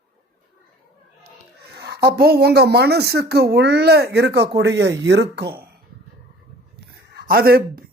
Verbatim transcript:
அப்போ உங்க மனசுக்கு உள்ள இருக்கக்கூடிய இறுக்கம் அது